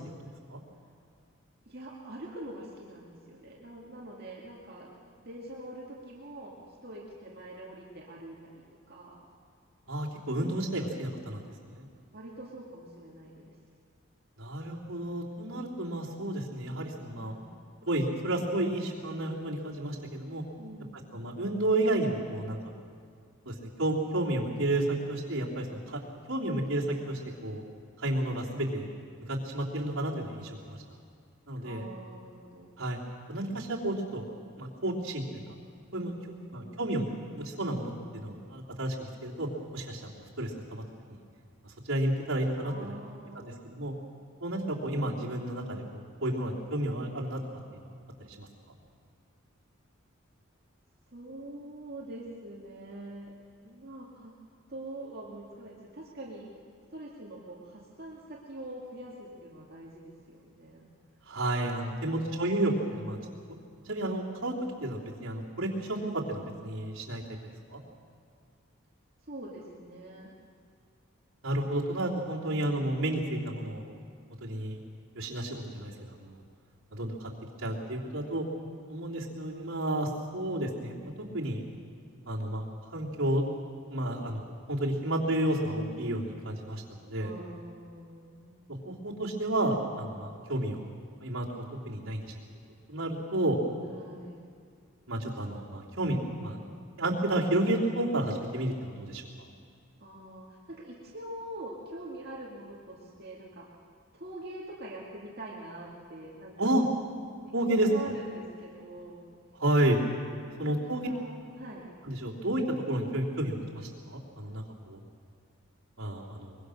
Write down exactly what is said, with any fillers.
いや、歩くのが好きなんですよね。な、なので、なんか、電車乗るときも、一駅手前で降りて歩いたりとか、ああ、結構運動自体が好きな方なんですね。割とそうかもしれないです。なるほど。となると、まあそうですね、やはりその、まあ、すごい、それはすごいいい習慣な風に感じましたけども、やっぱりその、まあ、運動以外にも、こうなんか、そうですね、興興味を向ける先として、やっぱりその、か興味を向ける先として、こう、買い物が全て向かってしまっているのかなというような印象を受けました。なので、ああ、なるほど。はい、何かしらこうちょっと、まあ、好奇心というか、こういうもきょまあ、興味を持ちそうなものっていうのをあ新しく見つけると、もしかしたらストレスが溜まった時に、まあ、そちらに向けたらいいのかなというのは思ったんですけども、こう何かこう今自分の中でこうこういうものに興味があるなとかってあったりしますか？そうですね。まあ、パッとは思いつかないですけど、確かにストレスのこう発散先を増やすっていうのは大事ですよね。はい、あの、手元所有欲っていうのはちょっとこうちなみにあの、買う時っていうのは別にあの、コレクションとかっていうのは別にしないタイプですか？そうですね。なるほど、となると本当にあの、目についたものを本当によしなしもじゃないですけど、あの、ま、どんどん買ってきちゃうっていうことだと思うんですけど、まあ、そうですね、ま、特にあの、まあ、環境、まあ、あの、本当に暇という要素が大きいように感じましたので、あま、方法としては、あの、ま、興味を今のところ特にないんでしたっけ？となるあ、と、はい。まあ、ちょっとあの、まあ、興味まあ、アンテナを広げるところから始めてみるっていうのはどうでしょうか？ああ、なんか一応興味あるものとして、なんか陶芸とかやってみたいなって、なんあか陶芸ですか？一応あるんですけど、はい。その陶芸なんはい。でしょう、どういったところに興味興味を持ちましたか？あの、なんかこう、まあ、あの、